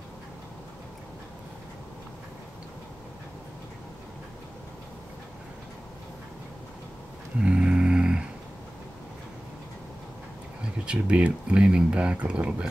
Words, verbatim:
Mm. I think it should be leaning back a little bit.